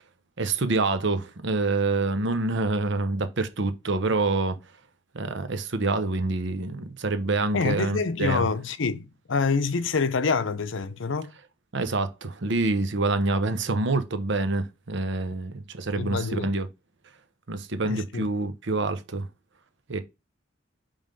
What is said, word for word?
È studiato, eh, non eh, dappertutto, però eh, è studiato, quindi sarebbe Eh, anche ad esempio, utile. sì, eh, in Svizzera italiana, ad esempio, no? Esatto, lì si guadagna, penso, molto bene, eh, cioè sarebbe uno Immagino. stipendio, uno Eh stipendio sì. più, più alto. E